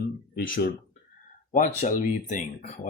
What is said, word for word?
we should, what shall we think? What